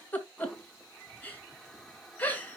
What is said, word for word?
(no speech)